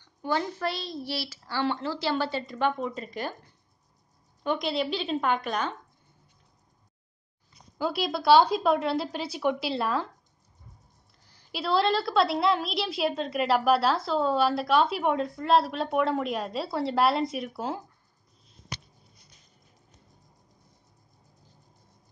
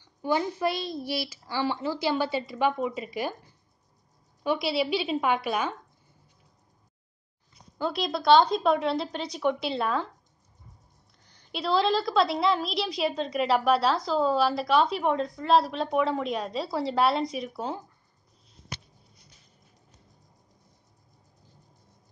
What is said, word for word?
One five eight ஆமாம் நூற்றி ஐம்பத்தெட்டு ரூபா போட்டிருக்கு. ஓகே, இது எப்படி இருக்குன்னு பார்க்கலாம். ஓகே, இப்போ காஃபி பவுடர் வந்து பிரித்து கொட்டிடலாம். இது ஓரளவுக்கு பார்த்தீங்கன்னா மீடியம் ஷேப் இருக்கிற டப்பா தான். ஸோ அந்த காஃபி பவுடர் ஃபுல்லாக அதுக்குள்ளே போட முடியாது, கொஞ்சம் பேலன்ஸ் இருக்கும்.